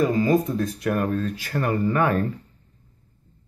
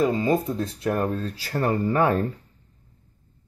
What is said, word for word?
Move to this channel, which is channel nine.